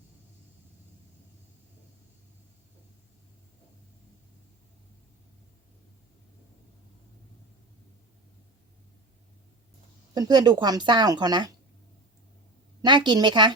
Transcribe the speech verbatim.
เพื่อนๆดูความซ่าของเขานะน่ากินไหมคะ